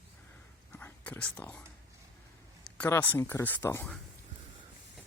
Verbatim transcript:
Кристал. Красень кристал.